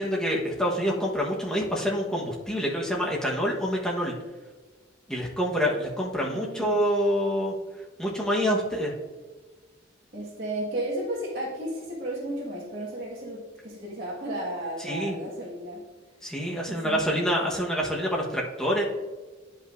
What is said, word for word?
que Estados Unidos compra mucho maíz para hacer un combustible, creo que se llama etanol o metanol. Y les compra, les compra mucho, mucho maíz a ustedes. Este, que yo sepa, sí, aquí sí se produce mucho maíz, pero no sabía que se, que se utilizaba para sí, la gasolina. Sí, hacen una gasolina, hacen una gasolina para los tractores.